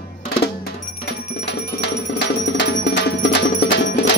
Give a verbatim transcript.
(no speech)